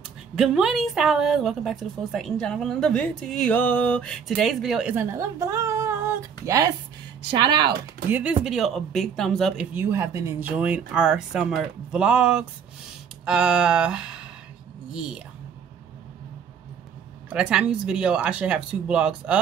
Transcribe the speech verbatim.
Good morning, stylists. Welcome back to the Full Style Ink Channel for another video. Today's video is another vlog. Yes, shout out. Give this video a big thumbs up if you have been enjoying our summer vlogs. Uh, yeah. By the time you use this video, I should have two vlogs up.